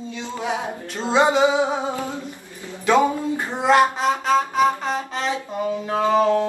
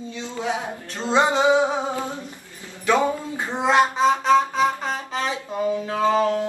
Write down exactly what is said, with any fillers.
You have troubles, don't cry, oh no.